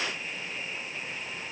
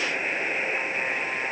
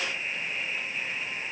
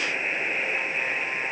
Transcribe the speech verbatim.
(no speech)